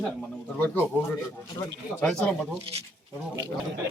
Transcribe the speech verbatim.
మన